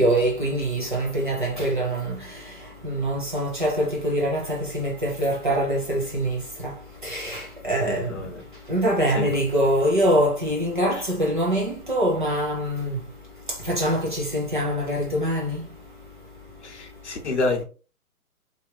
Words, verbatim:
e quindi sono impegnata in quello, non, non sono certo il tipo di ragazza che si mette a flirtare a destra e a sinistra. Eh, vabbè, sì. Amerigo, io ti ringrazio per il momento, ma mh, facciamo che ci sentiamo magari domani? Sì, dai.